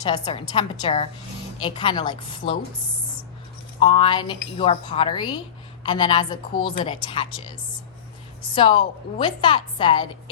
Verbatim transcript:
to a certain temperature, it kind of like floats on your pottery, and then as it cools, it attaches. So with that said,